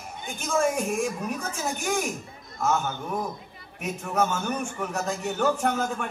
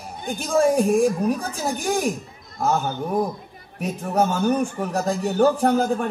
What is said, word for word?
কি গো হে বমি করছে নাকি? আহা গো, পেট্রোগা মানুষ কলকাতায় গিয়ে লোক সামলাতে পারে।